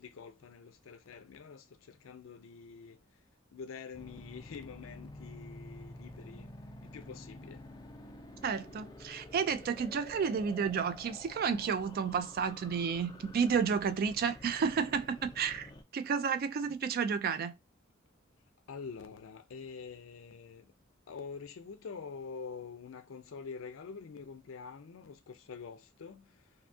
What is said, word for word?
di colpa nello stare fermi. Ora sto cercando di godermi i momenti liberi il più possibile. Certo, e hai detto che giocare dei videogiochi, siccome anch'io ho avuto un passaggio di videogiocatrice, che cosa, che cosa ti piaceva giocare? Allora, eh, ho ricevuto una console in regalo per il mio compleanno lo scorso agosto.